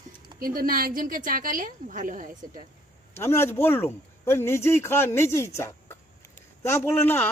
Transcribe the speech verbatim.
কিন্তু না একজনকে চাকালে ভালো হয় সেটা। আমি আজ বললাম নিজেই খা নিজেই চাক, তা বলে না